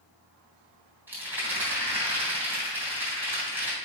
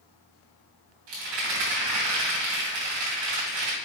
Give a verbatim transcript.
(no speech)